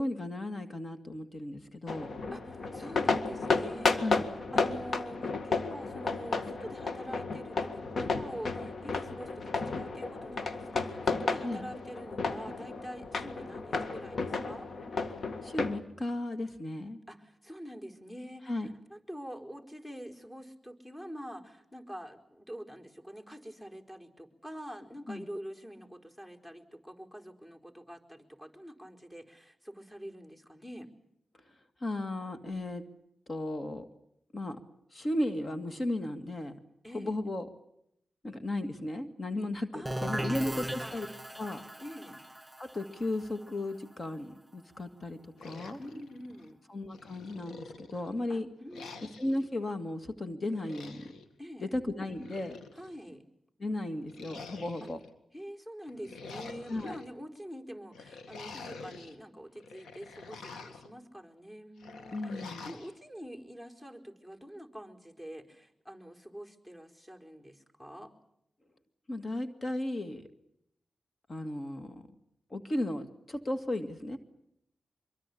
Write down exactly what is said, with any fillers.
どうにかならないかなと思ってるんですけど。あ、そうなんですね。あの、結構その外で働いている時と家で過ごす時と違うっていうことなんですか？外で働いているのは大体週に何日ぐらいですか？週みっかですね。あ、そうなんですね。はい。あと、お家で過ごすときは、まあ、なんか、どうなんでしょうかね、家事されたりとか、なんかいうん。ろいろ趣味のことされたりとか、ご家族のことがあったりとか、どんな感じで過ごされるんですかね。ああ、えーっと、まあ、趣味は無趣味なんで、ほぼほええ。ぼ、なんかないんですね。何もなくって、なんかあ、家のことしたりとか、ええ。あと休息時間に使ったりとか、うんうん。そんな感じなんですけど、あんまあ、りうん。休みの日はもう外に出ないように、ええ。出たくないんで、はい。出ないんですよ、ほぼほあ、ぼ。へえ、そうなんですね。はい。まあね、お家にいても、あの、静かになんか落ち着いて過ごせたりしますからね。ううん。あの、ん。お家にいらっしゃるときはどんな感じで、あの、過ごしてらっしゃるんですか？ま、大体、あの、起きるのはちょっと遅いんですね。